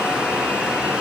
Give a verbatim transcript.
(no speech)